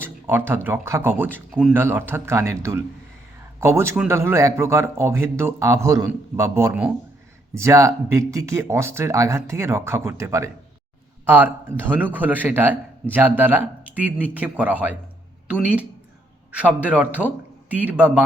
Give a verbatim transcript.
অর্থাৎ রক্ষা কবচ, কুণ্ডল অর্থাৎ কানের দুল। কবচ কুণ্ডল হলো এক প্রকার অভেদ্য আভরণ বা বর্ম, যা ব্যক্তিকে অস্ত্রের আঘাত থেকে রক্ষা করতে পারে। আর ধনুক হলো সেটা যার দ্বারা তীর নিক্ষেপ করা হয়। তুনীর শব্দের অর্থ তীর বা